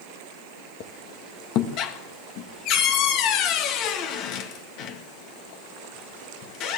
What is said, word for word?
(no speech)